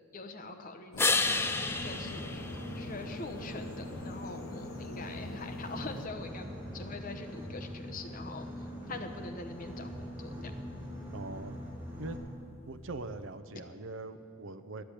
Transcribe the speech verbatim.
有想要考虑就是学术圈的，然后应该还好，所以我应该准备再去读一个学士，然后看能不能在那边找工作这样。哦，因为我就我的了解啊，因为我我